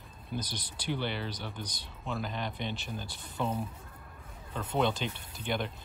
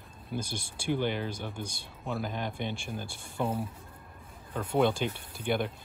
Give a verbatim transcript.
And this is two layers of this one and a half inch, and that's foam or foil taped together.